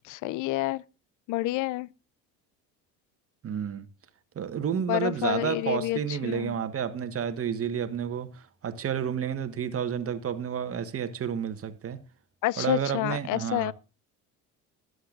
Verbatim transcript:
सही है यार, बढ़िया है। हम्म। तो रूम मतलब बर्फ वाला ज़्यादा एरिया भी कॉस्टली नहीं अच्छा है। मिलेंगे वहाँ पे, अपने चाहे तो इजीली अपने को अच्छे वाले रूम लेंगे तो थ्री थाउजेंड तक तो अपने को ऐसे ही अच्छे रूम मिल सकते हैं। और अच्छा अगर अच्छा, अपने, ऐसा है। हाँ,